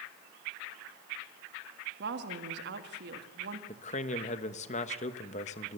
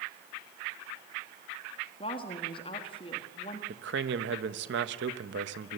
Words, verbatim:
Rosalind was outfield. One the cranium had been smashed open by some